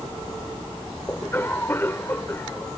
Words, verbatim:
(no speech)